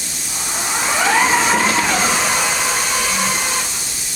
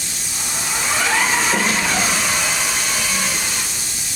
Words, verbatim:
(no speech)